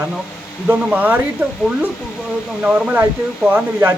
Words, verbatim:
കാരണം ഇതൊന്ന് മാറിയിട്ട് ഫുള്ള് നോർമലായിട്ട് പോകാമെന്ന് വിചാരിച്ചു.